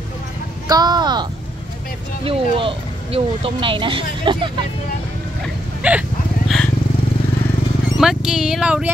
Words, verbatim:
ก็อยู่อยู่ตรงไหนนะเมื่อกี้เราเรียก